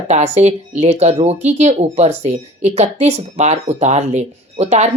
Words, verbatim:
बतासे लेकर रोगी के ऊपर से इकतीस बार उतार ले। उतारने